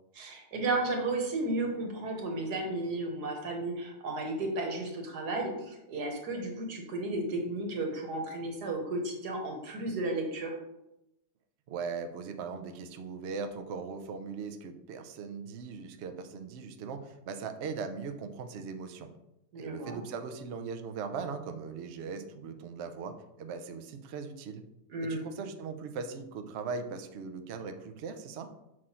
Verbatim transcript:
Eh bien, j'aimerais aussi mieux comprendre mes amis ou ma famille, en réalité pas juste au travail. Et est-ce que du coup tu connais des techniques, heu, pour entraîner ça au quotidien en plus de la lecture? Ouais, poser par exemple des questions ouvertes ou encore reformuler ce que personne dit, ce que la personne dit justement, bah, ça aide à mieux comprendre ses émotions. Et Je le fait vois. d'observer aussi le langage non verbal, hein, comme euh, les gestes ou le ton de la voix, eh ben, c'est aussi très utile. Et tu Mmh. trouves ça justement plus facile qu'au travail parce que le cadre est plus clair, c'est ça?